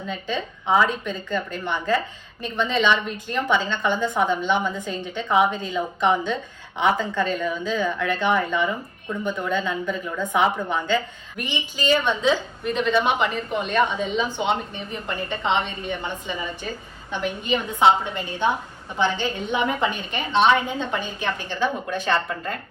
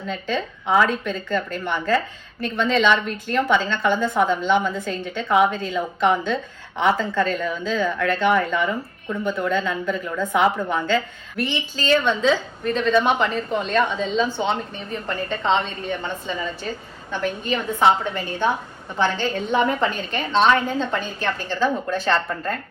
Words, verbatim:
நட்டு ஆடிப்பெருக்கு அப்படிம்பாங்க. இன்னைக்கு வந்து எல்லார் வீட்லேயும் பார்த்தீங்கன்னா கலந்த சாதம்லாம் வந்து செஞ்சுட்டு காவேரியில் உட்காந்து ஆத்தங்கரையில் வந்து அழகாக எல்லாரும் குடும்பத்தோட நண்பர்களோட சாப்பிடுவாங்க. வீட்லேயே வந்து விதவிதமாக பண்ணியிருக்கோம் இல்லையா, அதெல்லாம் சுவாமிக்கு நிவேதியம் பண்ணிட்டு காவேரியை மனசில் நினச்சி நம்ம இங்கேயே வந்து சாப்பிட வேண்டியதான். பாருங்க எல்லாமே பண்ணியிருக்கேன். நான் என்னென்ன பண்ணியிருக்கேன் அப்படிங்கிறத உங்க கூட ஷேர் பண்ணுறேன்.